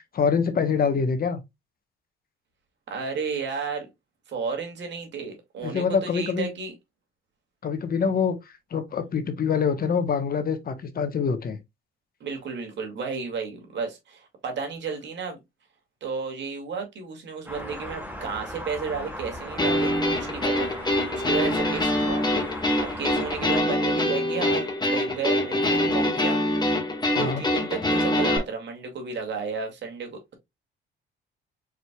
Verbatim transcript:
Foreign से पैसे डाल दिए थे क्या? अरे यार, फॉरेन से नहीं थे। जैसे होने को मतलब तो कभी यही कभी, था कि कभी कभी ना वो जो पी टू पी वाले होते हैं ना, वो बांग्लादेश पाकिस्तान से भी होते हैं। बिल्कुल बिल्कुल वही वही बस, पता नहीं चलती ना। तो यही हुआ कि उसने उस बंदे के, मैंने कहाँ से पैसे डाले कैसे नहीं डाले कुछ नहीं पता। उसके बाद ऐसे केस हुआ। केस होने के बाद बंदे ने क्या किया, हमें बैंक गया, बैंक में इन्फॉर्म किया। दो हाँ। तीन दिन तक तो चल रहा था, मंडे को भी लगाया, संडे को